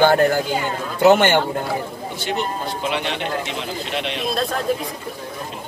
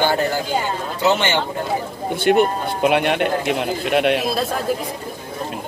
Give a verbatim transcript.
Ada lagi trauma ya Bu dan itu. Terus Ibu sekolahnya ada gimana? Sudah ada yang pindah saja ke situ.